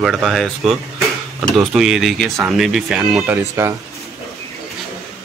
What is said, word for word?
बढ़ता है इसको। और दोस्तों ये देखिए सामने भी फैन मोटर इसका